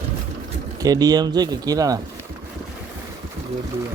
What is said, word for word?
KDM છે કે કિરાણા?